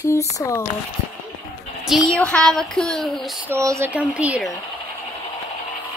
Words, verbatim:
Who solved? Do you have a clue who stole the computer?